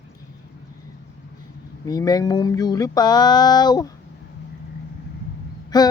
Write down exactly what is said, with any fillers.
มีแมงมุมอยู่หรือเปล่า